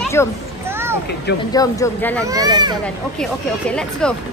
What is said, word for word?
Jom. Okay, jom. Jom, jom. Jalan, jalan, jalan. Okay, okay, okay. Let's go.